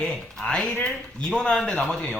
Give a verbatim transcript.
i를 이로 나왔는데 나머지가 영